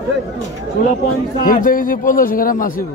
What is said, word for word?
ষোলো পঞ্চাশ পনেরোশো গ্রাম আসিব